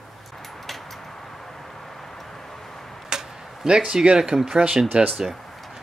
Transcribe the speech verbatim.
Next, you get a compression tester.